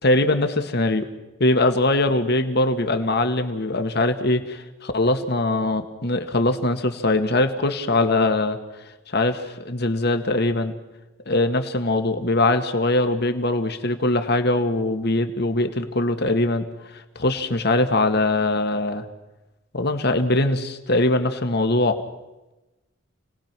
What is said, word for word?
تقريبا نفس السيناريو، بيبقى صغير وبيكبر وبيبقى المعلم وبيبقى مش عارف ايه. خلصنا ن- خلصنا نسر الصعيد، مش عارف خش على مش عارف زلزال تقريبا. آه، نفس الموضوع، بيبقى عيل صغير وبيكبر وبيشتري كل حاجة وبي... وبيقتل كله تقريبا. تخش مش عارف على، والله مش عارف، البرنس تقريبا نفس الموضوع.